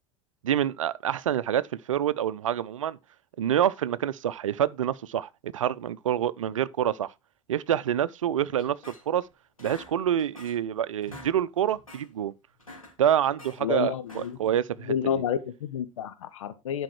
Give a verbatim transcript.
دي من احسن الحاجات في الفيرود او المهاجم عموما، انه يقف في المكان الصح، يفد نفسه صح، يتحرك من كرة من غير كرة صح، يفتح لنفسه ويخلق لنفسه الفرص، بحيث كله ي- يبقى يديله الكرة يجيب جول. ده عنده الله حاجة ينور كوي- عليك. كويسة في الله الحتة ينور دي. عليك يا سيدي، انت حرفيا